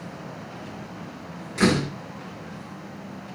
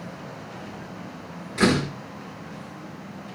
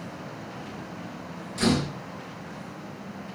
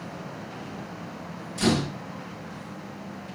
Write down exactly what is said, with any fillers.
(no speech)